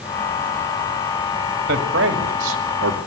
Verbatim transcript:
The cranes are